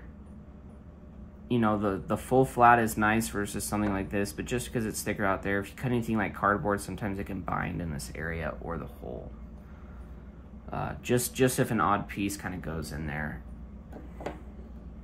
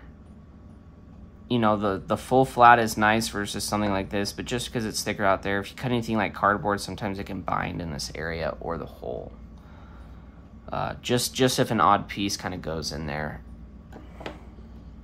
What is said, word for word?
you know, the, the full flat is nice versus something like this, but just because it's thicker out there, if you cut anything like cardboard, sometimes it can bind in this area or the hole. Uh, just, just if an odd piece kind of goes in there.